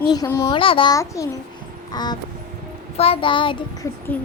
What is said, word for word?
ഇനി മോളതാക്കിന് അപ്പതാര് കുട്ടി